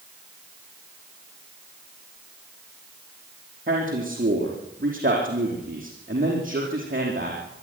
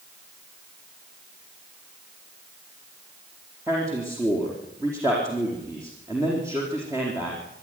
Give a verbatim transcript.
Harrington swore, reached out to move the piece, and then jerked his hand back